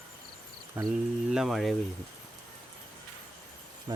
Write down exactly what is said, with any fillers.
നല്ല മഴ പെയ്യുന്നു.